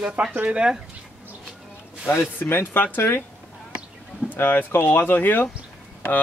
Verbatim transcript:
The factory there, that is cement factory. Uh, it's called Owasso Hill.